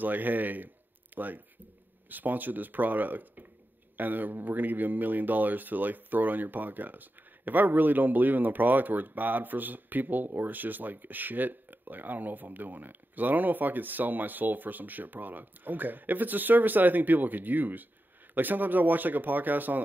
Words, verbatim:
like, hey, like, sponsor this product, and then we're gonna give you a million dollars to like throw it on your podcast. If I really don't believe in the product, or it's bad for people, or it's just like shit, like I don't know if I'm doing it, because I don't know if I could sell my soul for some shit product. Okay. If it's a service that I think people could use, like sometimes I watch like a podcast on